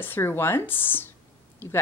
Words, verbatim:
through once.